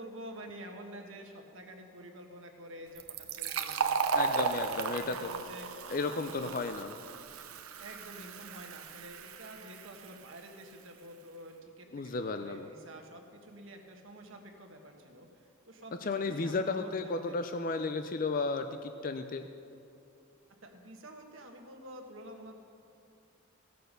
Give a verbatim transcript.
মানে এমন না যে সপ্তাহখানিক পরিকল্পনা করে যে হঠাৎ করে একদম একদম এটা তো এরকম তো হয় না, একদম এরকম হয় না। আসলে এটা যেহেতু আসলে বাইরের দেশে যাবো তো টিকিট বুঝতে টিকিট করে পারলাম। ভিসা সবকিছু মিলিয়ে একটা সময় সাপেক্ষ ব্যাপার ছিল। তো আচ্ছা, সবকিছু মানে এই মিলিয়ে ভিসাটা হতে মোটামুটি কতটা সময় লেগেছিল বা টিকিটটা নিতে? আচ্ছা ভিসা হতে আমি বলবো তুলনামূলক